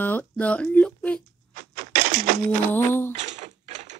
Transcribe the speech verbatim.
Đợi lúc ấy. Wow.